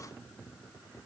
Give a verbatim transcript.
(no speech)